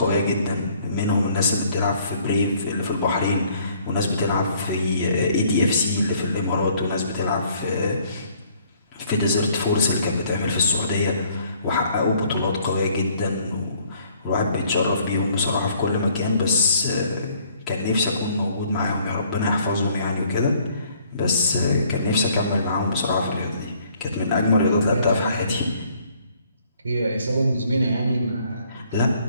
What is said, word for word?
قوية جدا، منهم الناس اللي بتلعب في بريف اللي في البحرين، وناس بتلعب في اي دي اف سي اللي في الامارات، وناس بتلعب في في ديزرت فورس اللي كانت بتعمل في السعودية، وحققوا بطولات قوية جدا، والواحد بيتشرف بيهم بصراحة في كل مكان. بس كان نفسي اكون موجود معاهم، يا ربنا يحفظهم يعني وكده، بس كان نفسي اكمل معاهم بصراحة في الرياضة دي، كانت من اجمل الرياضات اللي لعبتها في حياتي. هي اصابة مزمنة يعني؟ لا